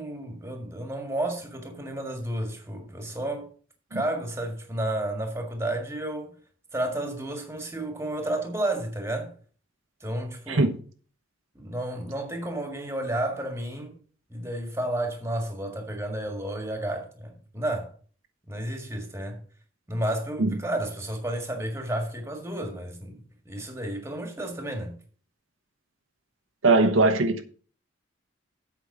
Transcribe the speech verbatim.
Eu, eu não mostro que eu tô com nenhuma das duas, tipo, eu só cago, sabe? Tipo, na, na faculdade eu trato as duas como se eu- como eu trato o Blase, tá ligado? Então, tipo, não, não tem como alguém olhar pra mim e daí falar, tipo, nossa, o Luan tá pegando a Elo e a Gabi, né? Não, não existe isso, né? No máximo, claro, as pessoas podem saber que eu já fiquei com as duas, mas isso daí, pelo amor de Deus, também, né? Tá, e tu acha que, tipo,